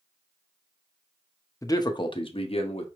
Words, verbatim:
The difficulties begin with